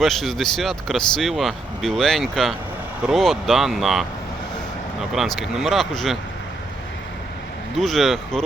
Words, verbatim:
Б шістдесят, красива, біленька, продана. На українських номерах уже дуже хороша.